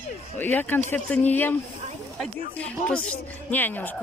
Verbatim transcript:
Я конфеты не ем. Пусть... Не, они уже